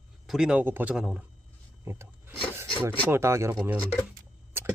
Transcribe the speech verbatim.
불이 나오고 버저가 나오는. 또 이걸 뚜껑을 딱 열어보면